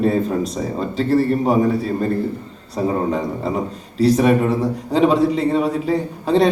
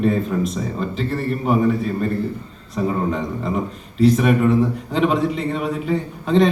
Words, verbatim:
ഫ്രണ്ട്സായി. ഒറ്റയ്ക്ക് നിൽക്കുമ്പോൾ അങ്ങനെ ചെയ്യുമ്പോൾ എനിക്ക് സങ്കടം ഉണ്ടായിരുന്നു. കാരണം ടീച്ചറായിട്ട് വിടുന്ന അങ്ങനെ പറഞ്ഞിട്ടില്ലേ ഇങ്ങനെ പറഞ്ഞിട്ടില്ലേ അങ്ങനെ